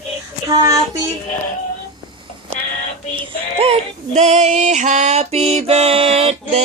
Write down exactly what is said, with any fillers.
Happy Happy birthday, happy birthday.